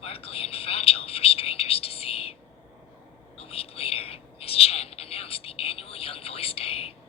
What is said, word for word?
sparkly and fragile for strangers to see. A week later, Miss Chen announced the annual Young Voice Day.